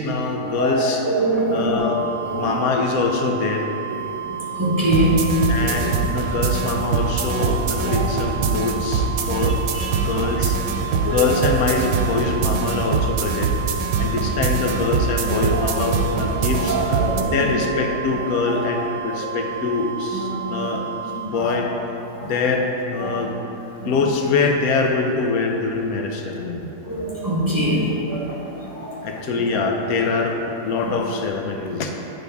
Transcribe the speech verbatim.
Now, girls, uh, mama is also there, Okay. and the girls' mama also brings some clothes for girls. Girls and my boys' mama are also present. And this time, the girls and boys' mama gives their respect to girl and respect to uh, boy. Their uh, clothes where they are going to wear during marriage ceremony. Okay. Actually, yeah, there are lot of ceremonies.